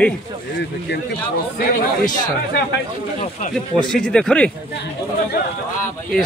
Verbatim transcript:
पशिच देख रे